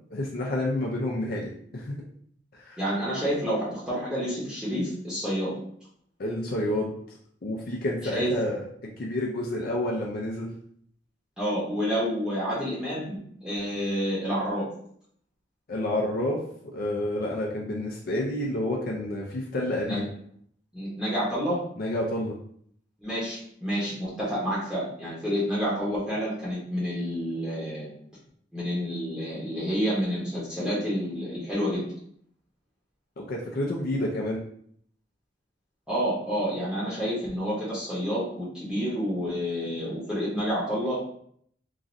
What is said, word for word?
بحيث ان احنا نعمل ما بينهم نهائي. يعني انا شايف لو هتختار حاجه ليوسف الشريف، الصياد. الصياد. وفي كان شايف. ساعتها الكبير الجزء الاول لما نزل. اه، ولو عادل امام، آه العراف. العراف. آه لا، انا كان بالنسبه لي اللي هو كان فيه في تل ن- ابيب. ناجي عطا الله. ناجي عطا الله. ماشي ماشي، متفق معاك فعلا. يعني فرقه ناجي عطا الله فعلا كانت من ال من ال اللي هي من المسلسلات ال- الحلوه جدا. وكانت فكرته جديده كمان. اه اه، يعني انا شايف ان هو كده الصياد والكبير و... وفرقه ناجي عطا الله.